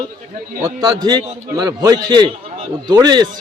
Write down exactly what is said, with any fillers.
অত্যাধিক মানে ভয় খেয়ে দৌড়ে এসছে।